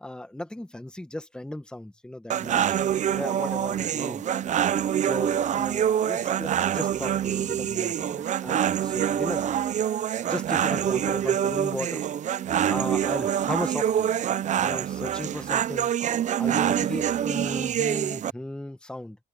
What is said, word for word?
Uh, nothing fancy, just random sounds, you know, that Run out of your where whatever morning, run out of your will on your way, run out just of your talking to a bit of need, music, run out and of your you will know on your way, run just taking out a of photo your of a cooling love, water, run out of uh, your and will hum a on song your to way, it, run and out I'm of searching for I something, know you're not I out usually of the use need. hmm sound.